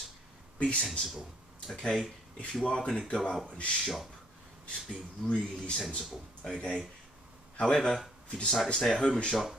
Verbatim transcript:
be sensible, okay? If you are going to go out and shop, just be really sensible, okay? However, if you decide to stay at home and shop,